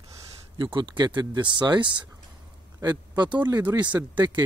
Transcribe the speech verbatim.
you could get it this size. It, but only in recent decades